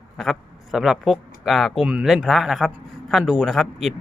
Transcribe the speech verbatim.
นะครับสำหรับพวกกลุ่มเล่นพระนะครับท่านดูนะครับอิฐ